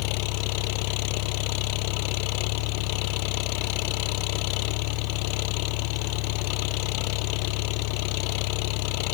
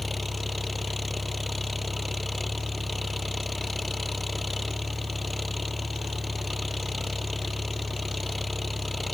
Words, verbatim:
(no speech)